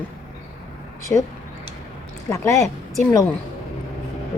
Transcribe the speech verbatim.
ชึบหลักแรกจิ้มลง